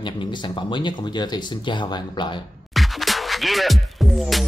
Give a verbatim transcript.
nhập những cái sản phẩm mới nhất. Còn bây giờ thì xin chào và hẹn gặp lại. Yeah.